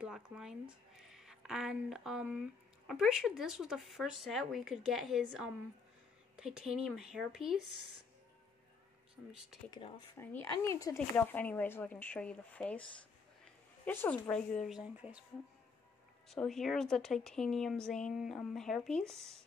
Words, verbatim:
black lines. And um, I'm pretty sure this was the first set where you could get his um, titanium hairpiece. So let me just take it off. I need, I need to take it off anyway so I can show you the face. This is regular Zayn face, but... So here's the titanium Zayn um, hairpiece.